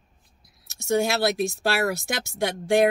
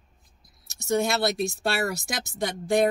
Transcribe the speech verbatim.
So they have like these spiral steps that they're